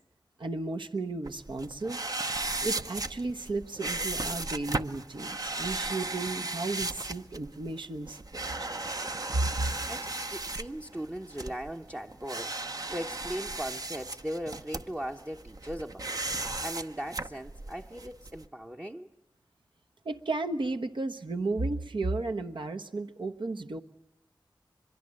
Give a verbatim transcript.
and emotionally responsive, it actually slips into our daily routines, reshaping how we seek information and support. I've s- seen students rely on chatbots to explain concepts they were afraid to ask their teachers about. And in that sense, I feel it's empowering. It can be because removing fear and embarrassment opens doors.